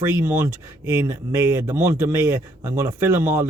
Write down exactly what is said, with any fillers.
free month in May. The month of May, I'm going to film all